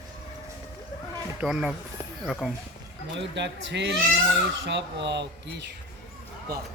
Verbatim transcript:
এটা অন্য রকম ময়ূর ডাকছে, ময়ূর সব কি